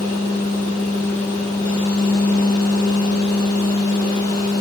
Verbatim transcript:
(no speech)